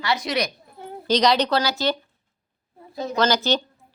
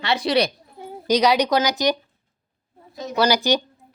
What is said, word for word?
हर्षू रे, ही गाडी कोणाची कोणाची